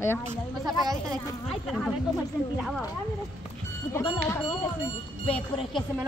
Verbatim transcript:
Allá. Vas a pegar ahorita de aquí. Ay, pero a ver cómo es sentir agua. Y póngame otra vez. Ve, pero es que se me